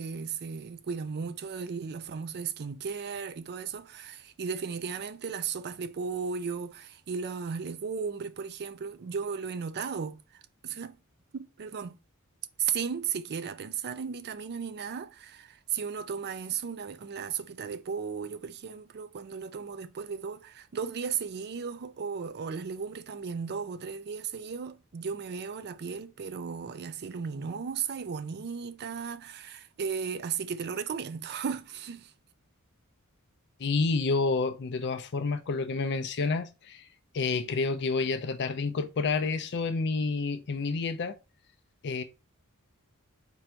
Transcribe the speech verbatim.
eh, se cuidan mucho el- los famosos skincare y todo eso. Y definitivamente las sopas de pollo y las legumbres, por ejemplo, yo lo he notado. O sea, perdón, sin siquiera pensar en vitamina ni nada. Si uno toma eso, una, ve- la sopita de pollo, por ejemplo, cuando lo tomo después de dos dos días seguidos, o, o las legumbres también dos o tres días seguidos, yo me veo la piel, pero eh, así luminosa y bonita, eh, así que te lo recomiendo. Y yo, de todas formas, con lo que me mencionas, eh, creo que voy a tratar de incorporar eso en mi, en mi dieta. Eh,